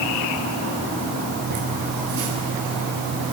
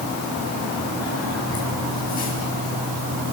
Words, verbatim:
(no speech)